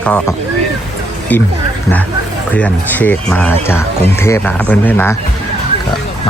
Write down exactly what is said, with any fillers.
ก็อิ่มนะเพื่อนเชษมาจากกรุงเทพนะเพื่อนๆนะก็มา